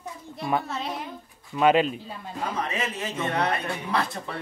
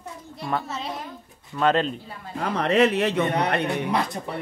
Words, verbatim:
Marelli. La Marelli. Ah, Marelli, ellos. Más